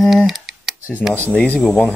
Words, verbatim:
This is nice and easy with one